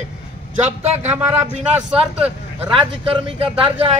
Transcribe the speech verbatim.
जब तक हमारा बिना शर्त राज्य कर्मी का दर्जा